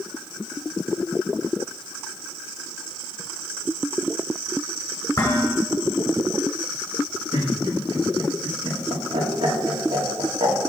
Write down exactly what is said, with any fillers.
(no speech)